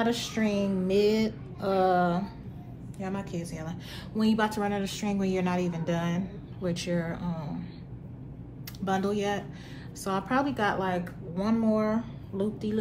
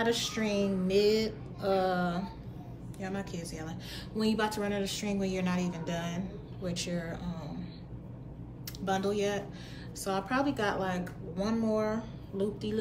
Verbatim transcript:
out of string mid, uh, yeah, my kids yelling. When you about to run out of string when you're not even done with your um, bundle yet. So I probably got like one more loop-de-loop.